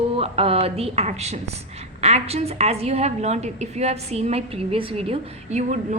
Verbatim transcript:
So uh, the actions actions as you have learned, if you have seen my previous video, you would know